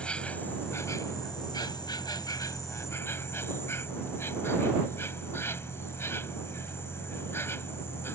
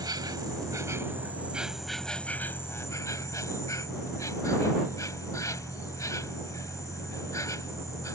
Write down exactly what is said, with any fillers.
(no speech)